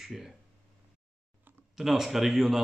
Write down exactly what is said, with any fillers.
šie. Trnavská regionálna